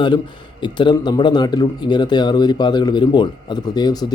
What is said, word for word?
എന്നാലും ഇത്തരം നമ്മുടെ നാട്ടിലും ഇങ്ങനത്തെ ആറുവരി പാതകൾ വരുമ്പോൾ അത് പ്രത്യേകം ശ്രദ്ധിക്കുക.